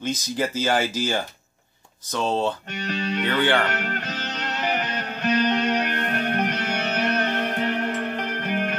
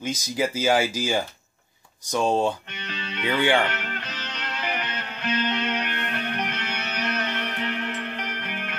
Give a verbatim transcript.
At least you get the idea. So, here we are.